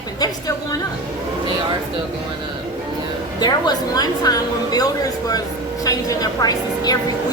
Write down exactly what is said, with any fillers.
But they're still going up. They are still going up. Yeah. There was one time when builders was changing their prices every week.